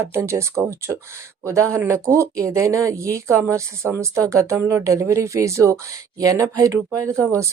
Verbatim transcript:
అర్థం చేసుకోవచ్చు. ఉదాహరణకు ఏదైనా ఈ కామర్స్ సంస్థ గతంలో డెలివరీ ఫీజు ఎనభై రూపాయలుగా వసూలు